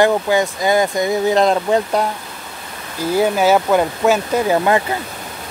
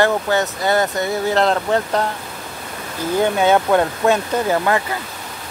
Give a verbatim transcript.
Luego pues he decidido ir a dar vuelta y irme allá por el puente de hamaca